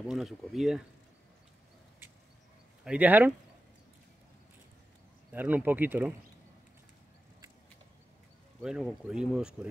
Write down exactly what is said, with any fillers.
abono a su comida. Ahí dejaron. Dejaron un poquito, ¿no? Bueno, concluimos con